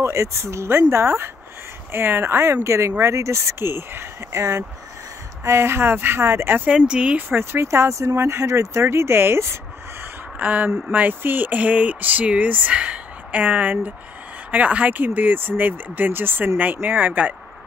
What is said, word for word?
It's Linda and I am getting ready to ski, and I have had F N D for three thousand one hundred thirty days. Um, my feet hate shoes, and I got hiking boots and they've been just a nightmare. I've got